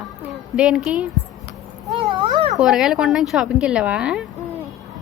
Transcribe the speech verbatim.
దేనికి? కూరగాయలు కొనడానికి షాపింగ్కి వెళ్ళావా?